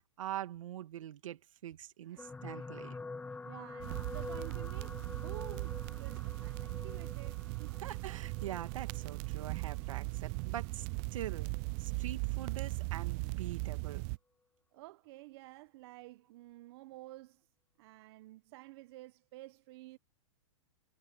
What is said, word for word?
our mood will get fixed instantly. Yeah, and the continues, boom, request activated. Yeah, that's so true. I have to accept. But still, street food is unbeatable. Okay, yes, like mm, momos and sandwiches, pastries.